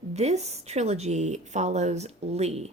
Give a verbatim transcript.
This trilogy follows Lee,